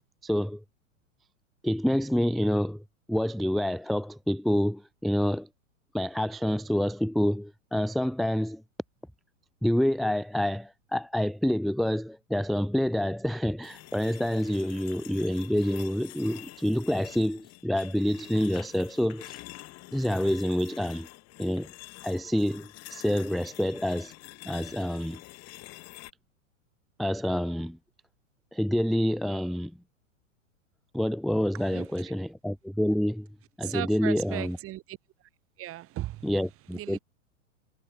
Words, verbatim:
So it makes me, you know, watch the way I talk to people, you know, my actions towards people, and sometimes the way I I I, I play, because there's some play that for instance you you you engage in will will- to look like as if you are belittling yourself. So these are ways in which um you know I see self respect as as um as um a daily um what what was that your question? As a daily as a daily um Self-respect in daily life. Yeah. yes, Daily.